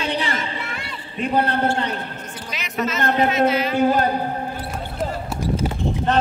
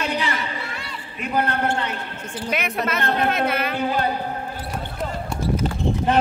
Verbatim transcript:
Rebound number nine. Best pass for her.